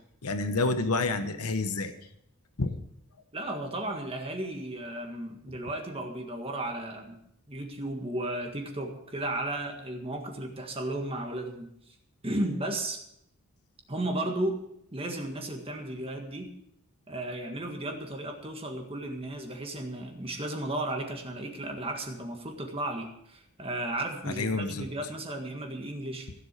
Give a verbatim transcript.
يعني نزود الوعي عند الاهالي ازاي؟ لا هو طبعا الاهالي دلوقتي بقوا بيدوروا على يوتيوب وتيك توك كده على المواقف اللي بتحصل لهم مع اولادهم. بس هم برضو لازم الناس اللي بتعمل فيديوهات دي آه، يعملوا فيديوهات بطريقه بتوصل لكل الناس، بحيث ان مش لازم ادور عليك عشان الاقيك، لا بالعكس انت المفروض تطلع لي. آه، عارف، ما ايوه تبقاش بالظبط. فيديوهات مثلا يا اما بالانجلش